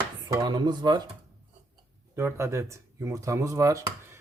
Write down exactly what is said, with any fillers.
soğanımız var. dört adet yumurtamız var.